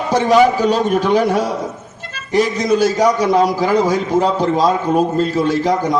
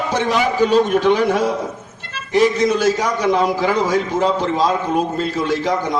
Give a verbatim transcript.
परिवार के लोग जुटलन है। एक दिन लड़का का नामकरण भइल, पूरा परिवार के लोग मिलकर लड़का का